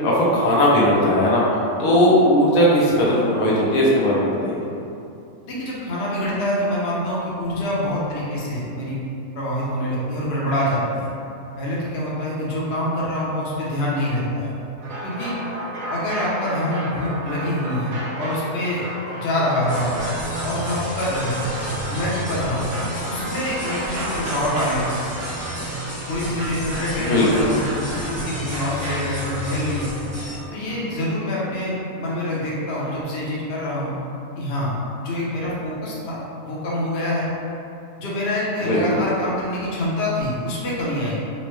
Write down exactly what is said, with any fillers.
आपका खाना भी लगता है, है ना? तो ऊर्जा किस कदर प्रभावित होती है, इसके बारे में बताइए? देखिए, जब खाना बिगड़ता है तो मैं मानता हूँ कि ऊर्जा बहुत तरीके से मेरी प्रभावित होने लगती है और गड़बड़ा जाती है। पहले तो क्या होता है कि जो काम कर रहा हूँ मैं उस पे ध्यान नहीं रहता है। क्योंकि अगर आपका ध्यान भूख लगी हुई है और उस पे जा रहा है वापस और आप कर रहे हो, मैं जो कर रहा हूँ, उससे कहीं न कहीं रुकावट आने लगती है। कोई भी मुझे रिलेटेड बिल्कुल। कि किसी और से रिलेटेड मिल रही है। तो ये ज़रूर मैं अपने मन में रख देखता हूँ जब से ये चीज़ कर रहा हूँ कि हाँ, जो एक मेरा फ़ोकस था, वो कम हो गया है। जो मेरा एक बिल्कुल। लगातार काम करने की क्षमता थी, उसमें कमी आई है।